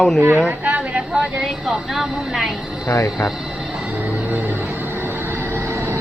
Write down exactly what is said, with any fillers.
เข้าเนื้อแล้วก็เวลาทอดจะได้กรอบนอกนุ่มในใช่ครับ